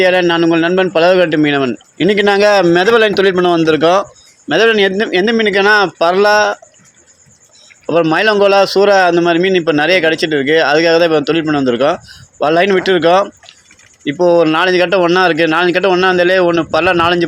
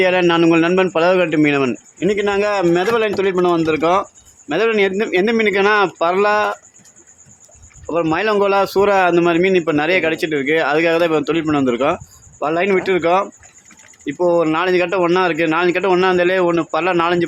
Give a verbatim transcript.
நான் உங்கள் நண்பன் பலவகட்டு மீனவன். இன்றைக்கி நாங்கள் மெதவலைன் தொழில் பண்ண வந்திருக்கோம். மெதவலைன் எந்த எந்த மீனுக்குன்னா பரலா, அப்புறம் மயிலங்கோலா, சூறா அந்த மாதிரி மீன் இப்போ நிறைய கிடச்சிட்டு இருக்குது. அதுக்காக தான் இப்போ தொழில் பண்ண வந்திருக்கோம். லைன் விட்டுருக்கோம். இப்போது ஒரு நாலஞ்சு கட்டம் ஒன்றா இருக்குது. நாலஞ்சு கட்டம் ஒன்றா இருந்தாலே ஒன்று பரலா நாலஞ்சு